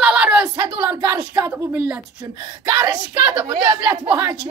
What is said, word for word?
Babalar ölsə də ular qarışqadır bu millət üçün. Qarışqadır bu dövlət, bu hakim.